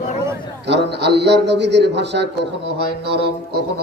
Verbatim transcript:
কারণ আল্লাহর নবীদের ভাষা কখনো হয় নরম, কখনো